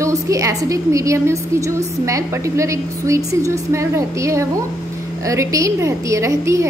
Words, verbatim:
तो उसकी acidic medium में उसकी जो स्मेल, पर्टिकुलर एक स्वीट सी जो स्मेल रहती है वो रिटेन रहती है रहती है